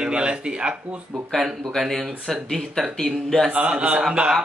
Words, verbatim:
Ini Lesti aku bukan bukan yang sedih tertindas, uh, bisa uh, apa-apa